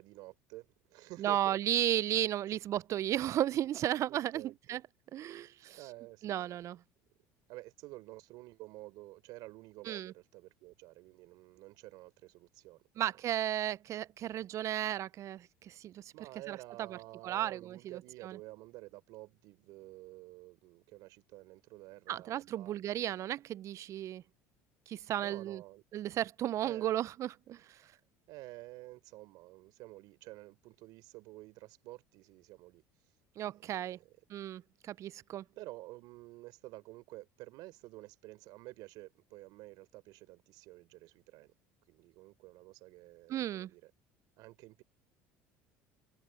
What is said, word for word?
di notte. No, lì lì no lì sbotto io sinceramente. Eh, sì, No, sì. no, no. Vabbè, è stato il nostro unico modo cioè era l'unico modo in Mh. realtà per viaggiare, quindi non non c'erano altre soluzioni. Ma che che che regione era? Che che situazio Ma perché sarà stata era era particolare come Bulgaria, situazione? dovevamo andare da Plovdiv, mhmm, che è una città Ah, tra nell'entroterra, a l'altro Bari. Bulgaria, non è che dici chissà No, nel no, nel deserto eh mongolo. eh, insomma, siamo lì, cioè nel punto di vista proprio di trasporti, sì, siamo lì. Okay, Ehm mh, capisco. Però, mhmm, è stata comunque per me è stata un'esperienza a me piace poi a me in realtà piace tantissimo viaggiare sui treni, quindi comunque è una cosa che, come Mh. dire, anche in pi